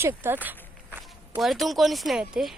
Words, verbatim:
शकतात. वरतून कोणीच नाही येते.